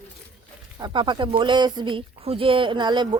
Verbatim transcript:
আর পাপাকে বলে আসবি খুঁজে, নাহলে